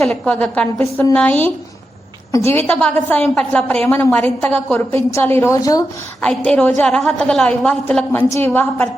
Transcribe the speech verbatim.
ఎక్కువగా కనిపిస్తున్నాయి. జీవిత భాగస్వామ్యం పట్ల ప్రేమను మరింతగా కురిపించాలి. రోజు అయితే రోజు అర్హత గల వివాహితులకు మంచి వివాహ